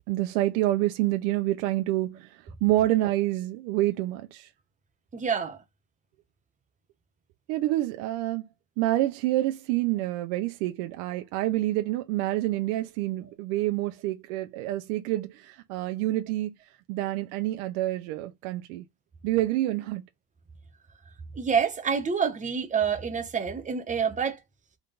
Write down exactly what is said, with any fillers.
And the society always think that, you know, we're trying to modernize way too much. Yeah. Yeah, because uh, marriage here is seen uh, very sacred. I I believe that, you know, marriage in India is seen way more sacred, a sacred uh, unity than in any other uh, country. Do you agree or not? Yes, I do agree uh, in a sense. In uh, but